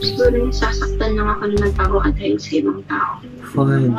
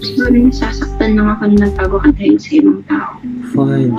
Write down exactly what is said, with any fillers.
Siguro nasasaktan lang ako na nagbago ka dahil sa ibang tao. Fine.